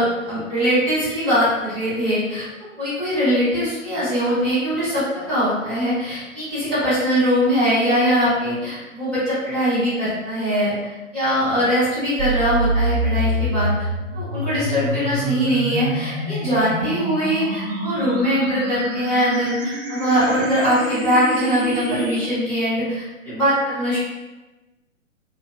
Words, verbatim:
Relatives की बात कर रहे थे, तो कोई कोई रिलेटिव्स भी ऐसे होते हैं कि उन्हें सब पता होता है कि किसी का पर्सनल रूम है, या यहाँ पे वो बच्चा पढ़ाई भी करता है या रेस्ट भी कर रहा होता है पढ़ाई के बाद, तो उनको डिस्टर्ब करना सही नहीं है। ये जानते हुए वो रूम में एंटर करते हैं, देन वहाँ अंदर आके बैठ जाना बिना परमिशन के एंड बात करना